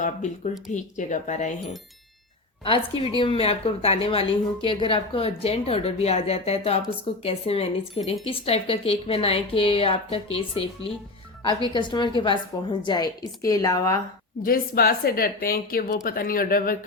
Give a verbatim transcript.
आप बिल्कुल ठीक जगह पर आए हैं। आज की वीडियो में मैं आपको बताने वाली हूँ कि अगर आपको अर्जेंट ऑर्डर भी आ जाता है तो आप उसको कैसे मैनेज करें, किस टाइप का केक बनाएं कि आपका केक सेफली आपके कस्टमर के पास पहुँच जाए। इसके अलावा जो इस बात से डरते हैं कि वो पता नहीं ऑर्डर